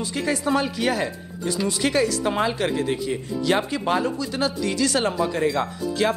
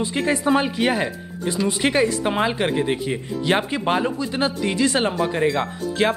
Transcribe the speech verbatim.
नुस्खे का इस्तेमाल किया है। इस नुस्खे का इस्तेमाल करके देखिए, ये आपके बालों को इतना तेजी से लंबा करेगा कि आप